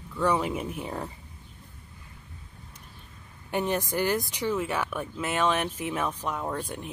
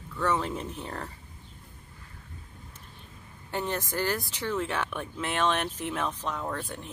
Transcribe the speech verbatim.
growing in here. And yes, it is true we got like male and female flowers in here.